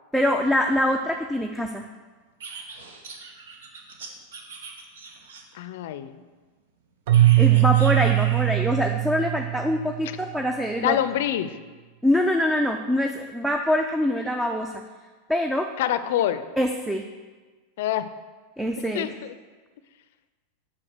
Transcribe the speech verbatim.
Pero la, la otra que tiene casa. Ay. Eh, va por ahí, va por ahí. O sea, solo le falta un poquito para hacer... La lombriz. No, no, no, no, no. no es, va por el camino de la babosa. Pero... Caracol. Ese. Eh. Ese.